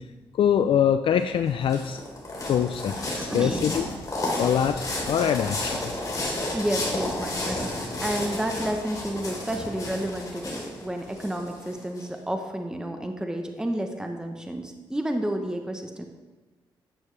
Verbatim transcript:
Co uh, correction helps process scarcity, collapse, or adapt. Yes, yes, my friend. And that lesson seems especially relevant today when economic systems often, you know, encourage endless consumptions, even though the ecosystem